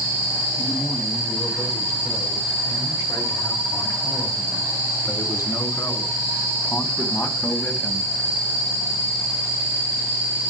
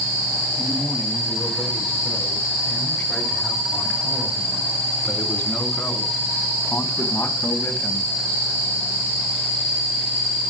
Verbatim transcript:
In the morning, we were ready to go, and tried to have Pont follow him, but it was no go. Pont would not go with him.